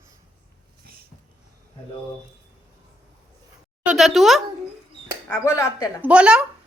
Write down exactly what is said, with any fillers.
hello होता तू बोला आत्याला बोलाव